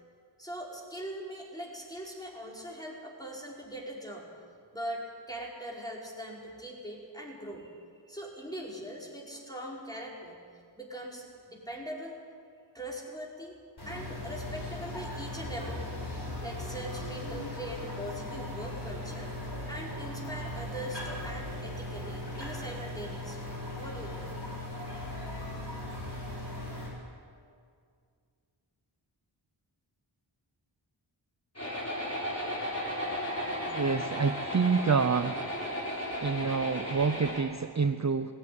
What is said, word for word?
So skill may like skills may also help a person to get a job, but character helps them to keep it and grow. So individuals with strong character becomes dependable, trustworthy and respectable by each and everyone. Like such people create a positive work culture and inspire others to act ethically in a simultaneous way. What do you think? Yes, I think uh, you know work ethics improve